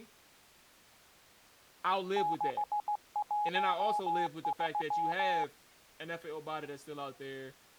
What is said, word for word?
I'll live with that. And then I also live with the fact that you have an F A O body that's still out there